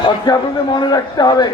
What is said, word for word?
অর্থাৎ আপনাদের মনে রাখতে হবে